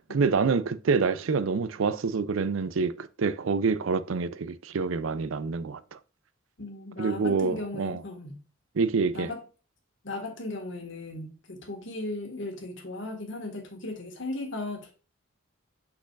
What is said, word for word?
근데 나는 그때 날씨가 너무 좋았어서 그랬는지 그때 거기에 걸었던 게 되게 기억에 많이 남는 것 같아. 음, 나 같은 그리고 경우에, 어, 어, 얘기 나, 얘기해. 같- 나 같은 경우에는 그 독일을 되게 좋아하긴 하는데 독일이 되게 살기가